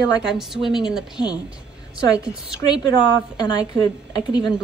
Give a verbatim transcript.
feel like I'm swimming in the paint. So I could scrape it off, and I could I could even